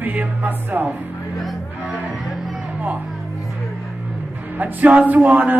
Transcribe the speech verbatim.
being myself. Come on. I just wanna